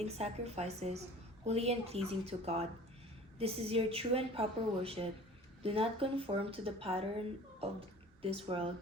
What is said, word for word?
sacrifices, holy and pleasing to God. This is your true and proper worship. Do not conform to the pattern of this world,